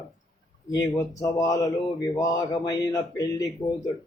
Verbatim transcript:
ఈ ఉత్సవాలలో వివాహమైన పెళ్లి కూతురు